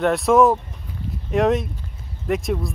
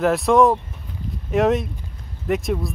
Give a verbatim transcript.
যায়। সো এভাবেই দেখছি বুঝতে